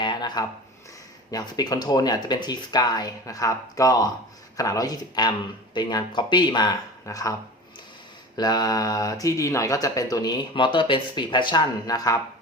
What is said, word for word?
นะครับอย่าง Speed Control เนี่ยจะเป็น T-Sky นะครับก็ขนาดหนึ่งร้อยยี่สิบแอมป์เป็นงาน Copy มานะครับและที่ดีหน่อยก็จะเป็นตัวนี้มอเตอร์เป็น Speed Passion นะครับ